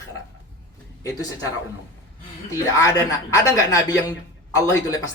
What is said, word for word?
akhirat. Itu secara umum. Tidak ada, ada nggak nabi yang Allah itu lepas